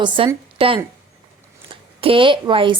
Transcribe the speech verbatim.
two thousand ten. K Y